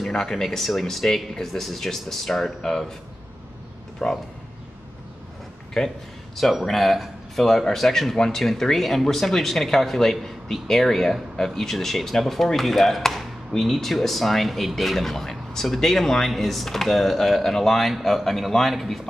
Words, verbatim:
You're not going to make a silly mistake because this is just the start of the problem. Okay, so we're going to fill out our sections one, two, and three, and we're simply just going to calculate the area of each of the shapes. Now before we do that, we need to assign a datum line. So the datum line is the uh, an a line, uh, I mean a line, it could be